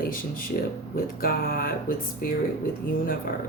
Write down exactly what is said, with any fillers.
relationship with God, with spirit, with universe.